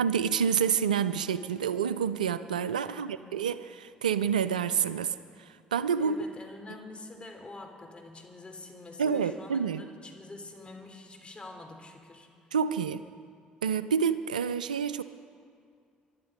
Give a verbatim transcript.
hem de içinize sinen bir şekilde uygun fiyatlarla her şeyi temin edersiniz. Ben de bu Evet, en önemlisi de o hakikaten içimize sinmesi ve şu Evet, ana evet. kadar içimize sinmemiş hiçbir şey almadık şükür. Çok iyi. Ee, bir de e, şeye çok